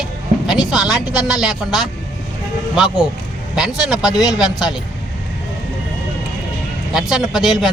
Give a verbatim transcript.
కనీసం అలాంటిదన్నా లేకుండా మాకు పెన్షన్ పదివేలు పెంచాలి. పెన్షన్ పదివేలు